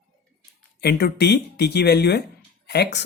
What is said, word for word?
into T T की value है x